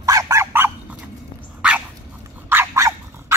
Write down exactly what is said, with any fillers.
(no speech)